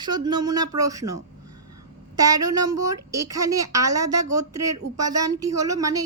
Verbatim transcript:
শোধ নমুনা প্রশ্ন তেরো নম্বর, এখানে আলাদা গোত্রের উপাদানটি হলো, মানে